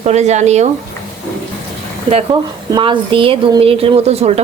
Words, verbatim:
করে জানিও। দেখো মাছ দিয়ে দু মিনিটের মতো ঝোলটা